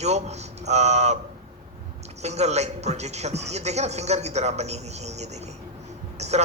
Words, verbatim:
जो आ, finger like projections, ये देखें ना फिंगर की तरह बनी हुई हैं, ये देखें इस तरह